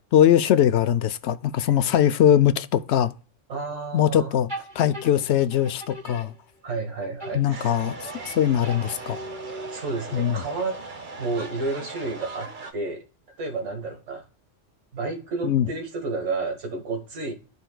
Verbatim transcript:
どういう種類があるんですか？なんかその財布向きとか、もうちょっあと耐久性重視とか、あ、はいはいはい。なんかそそういうのあるんですか？そうですね。うん。革もいろいろ種類があって、例えばなんだろうな。バイク乗ってうん。る人とかがちょっとごっつい